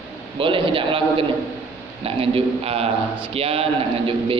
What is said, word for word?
boleh tidak melakukannya. Nak nganjuk A sekian, nak nganjuk B